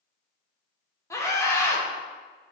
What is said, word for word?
(no speech)